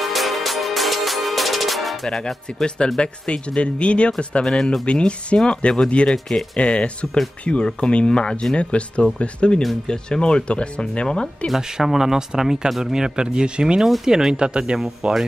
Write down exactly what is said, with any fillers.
Beh ragazzi, questo è il backstage del video che sta venendo benissimo. Devo dire che è super pure come immagine questo, questo video, mi piace molto. Adesso andiamo avanti, lasciamo la nostra amica dormire per dieci minuti e noi intanto andiamo fuori.